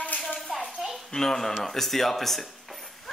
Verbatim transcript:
No, no, no. It's the opposite.